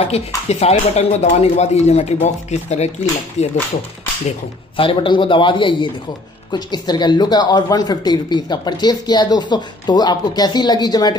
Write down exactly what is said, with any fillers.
बाकी कि सारे बटन को दबाने के बाद ये ज्योमेट्री बॉक्स किस तरह की लगती है दोस्तों। देखो सारे बटन को दबा दिया, ये देखो कुछ इस तरह का लुक है और वन फिफ्टी रुपीज़ का परचेज किया है दोस्तों। तो आपको कैसी लगी ज्योमेट्री